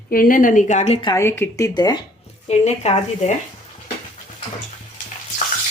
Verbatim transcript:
ಎಣ್ಣೆ ನಾನು ಈಗಾಗಲೇ ಕಾಯಕ್ಕೆ ಇಟ್ಟಿದ್ದೆ, ಎಣ್ಣೆ ಕಾದಿದೆ.